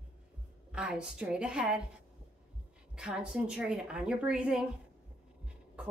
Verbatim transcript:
Eyes straight ahead. Concentrate on your breathing.